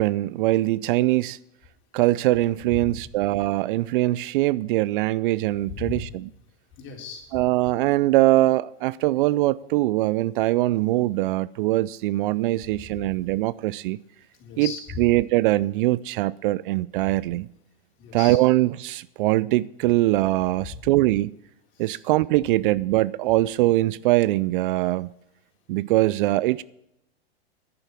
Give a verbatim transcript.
When while the Chinese culture influenced uh, influence shaped their language and tradition. Yes. Uh, and uh, after World War Two, uh, when Taiwan moved uh, towards the modernization and democracy, it Yes. created a new chapter entirely. Yes. Taiwan's political uh, story is complicated but also inspiring uh, because uh, it